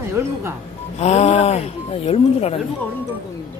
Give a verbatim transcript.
열무가. 아, 열무인 줄 알았네. 열무가 얼음동동인데.